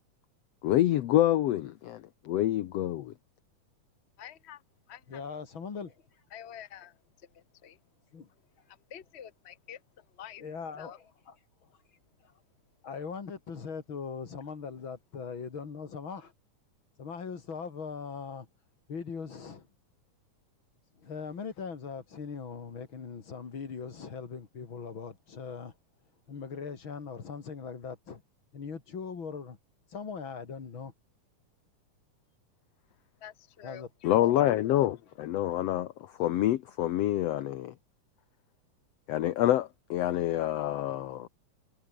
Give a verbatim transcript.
Where you going يعني where you going I have I have يا سمندل أيوة يا Dimitri I'm busy with my kids and life yeah so. I wanted to say to Samandal that uh, you don't know Samah. Samah used to have uh, videos. Uh, many times I have seen you making some videos helping people about uh, immigration or something like that in YouTube or somewhere, I don't know. That's true. No lie, I know, I know. أنا for me, for me يعني يعني أنا يعني uh,